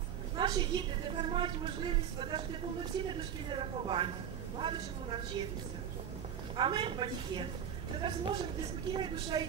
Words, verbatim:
Наші діти тепер мають можливість одержати повноцінне дошкільне виховання, багато чому навчитися. А ми, батьки, тепер зможемо спокійною душею